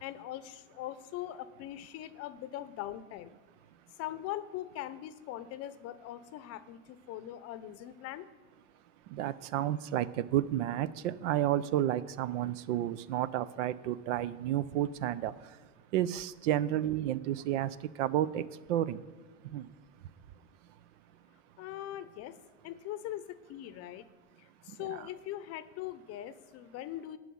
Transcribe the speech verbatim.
and als- also appreciate a bit of downtime. Someone who can be spontaneous but also happy to follow a loosened plan. That sounds like a good match. I also like someone who's not afraid to try new foods and uh, is generally enthusiastic about exploring. Mhm. Uh, yes, enthusiasm is the key, right? So, Yeah. if you had to guess, when do